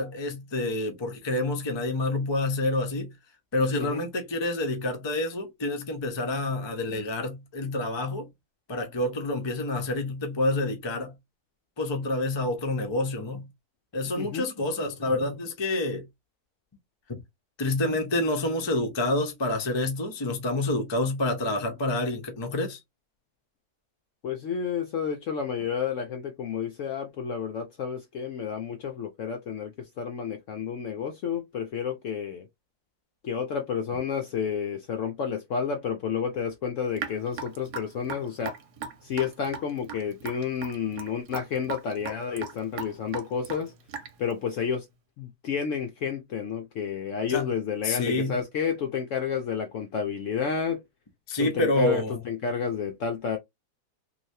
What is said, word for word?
este, porque creemos que nadie más lo puede hacer o así. Pero si Ujú. realmente quieres dedicarte a eso, tienes que empezar a, a delegar el trabajo para que otros lo empiecen a hacer y tú te puedas dedicar pues otra vez a otro negocio, ¿no? Eh, son muchas Ujú. cosas. La verdad es que tristemente no somos educados para hacer esto, sino estamos educados para trabajar para alguien, ¿no crees? Pues sí, eso de hecho la mayoría de la gente como dice, ah, pues la verdad, ¿sabes qué? Me da mucha flojera tener que estar manejando un negocio, prefiero que, que otra persona se, se rompa la espalda, pero pues luego te das cuenta de que esas otras personas, o sea, sí están como que tienen un- una agenda tareada y están realizando cosas, pero pues ellos tienen gente, ¿no? Que a ellos Sa- les delegan de que, Sí, ¿sabes qué? Tú te encargas de la contabilidad, tú sí, te encargas, tú te pero encargas de tal, tal.